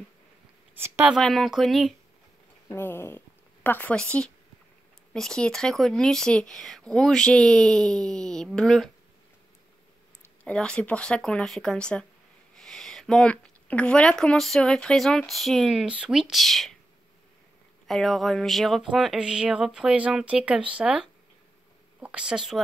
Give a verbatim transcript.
C'est pas vraiment connu, mais parfois si. Mais ce qui est très connu, c'est rouge et bleu. Alors c'est pour ça qu'on l'a fait comme ça. Bon, voilà comment se représente une Switch. Alors euh, j'ai représenté comme ça, pour que ça soit